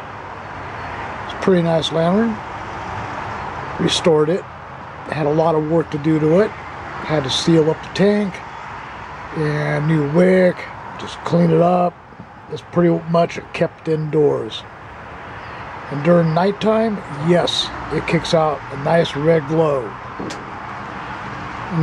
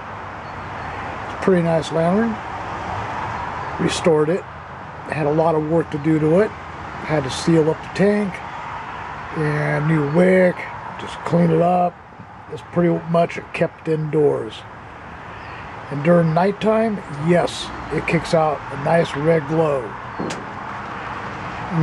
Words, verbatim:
It's a pretty nice lantern. Restored it. Had a lot of work to do to it. Had to seal up the tank. And new wick. Just clean it up. It's pretty much kept indoors. And during nighttime, yes, it kicks out a nice red glow.